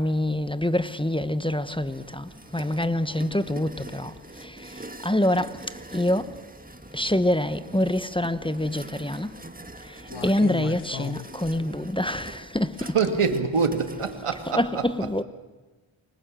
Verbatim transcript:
la biografia, leggere la sua vita. Poi magari non c'è dentro tutto, però. Allora, io sceglierei un ristorante vegetariano oh, e andrei a cena con il Buddha. Con il Buddha.